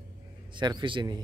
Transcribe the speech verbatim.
servis ini.